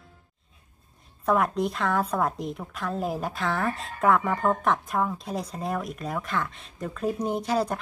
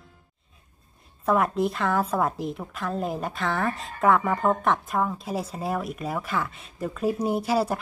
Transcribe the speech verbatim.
สวัสดีค่ะสวัสดีทุกท่านเลยนะคะกลับมาพบกับช่องแคเล Channel อีกแล้วค่ะเดี๋ยวคลิปนี้แค่จะ